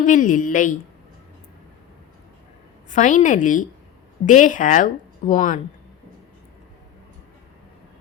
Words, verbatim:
இல்லை. Finally, they have won.